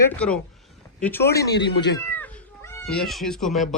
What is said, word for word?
Wait करो, ये छोड़ ही नहीं रही मुझे। ये इसको मैं